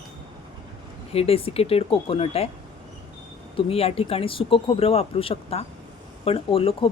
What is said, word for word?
हे desiccated coconut आहे. तुम्ही या ठिकाणी सुकं खोबरं वापरू शकता, पण ओलं खोबरं